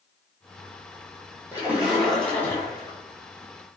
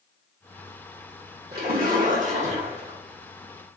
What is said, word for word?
(no speech)